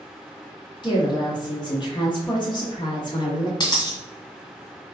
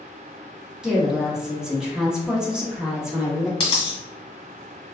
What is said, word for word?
Dear little Elsie was in transports of surprise when I related